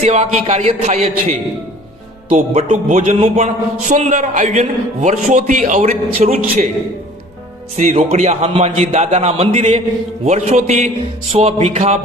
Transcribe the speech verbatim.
સેવાકી કાર્ય થાય છે। તો બટુક ભોજનનું પણ સુંદર આયોજન વર્ષોથી અવિરત શરૂ છે। શ્રી રોકડિયા હનુમાનજી દાદાના મંદિરે વર્ષોથી સ્વ ભીખા